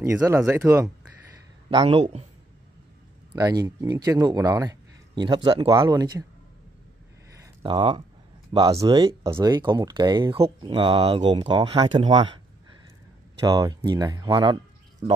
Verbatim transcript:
nhìn rất là dễ thương, đang nụ. Đây, nhìn những chiếc nụ của nó này, nhìn hấp dẫn quá luôn đấy chứ. Đó. Và ở dưới, ở dưới có một cái khúc uh, gồm có hai thân hoa. Trời, nhìn này, hoa nó